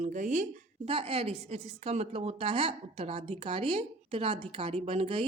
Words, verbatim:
गई। The Harris, इसका मतलब होता है उत्तराधिकारी, उत्तराधिकारी बन गई।